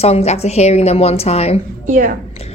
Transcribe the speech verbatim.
songs after hearing them one time. Yeah.